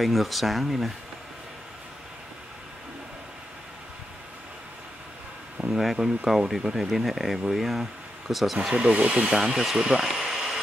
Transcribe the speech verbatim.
Quay ngược sáng đi này. Mọi người ai có nhu cầu thì có thể liên hệ với cơ sở sản xuất đồ gỗ Tùng Tám theo số điện thoại